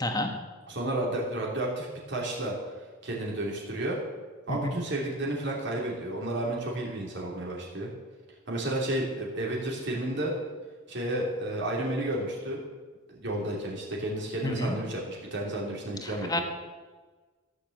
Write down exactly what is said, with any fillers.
Hı hı. Sonra radyo- radyoaktif bir taşla kendini dönüştürüyor. Hı Ama hı. bütün sevdiklerini falan kaybediyor. Ona rağmen çok iyi bir insan olmaya başlıyor. Ha mesela şey Avengers filminde şeye e, Iron Man'i görmüştü. Yoldayken işte kendisi Hı kendine hı. sandviç yapmış. Bir tane sandviçten ikram Ha, ediyor.